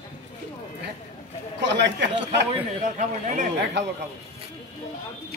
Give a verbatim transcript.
খাবো খাবো খাবো খাবো